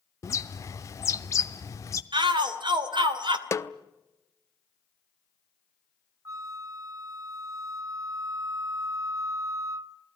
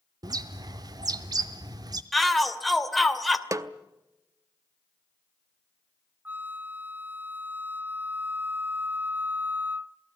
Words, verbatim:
Ow! Ow! Ow! Ow!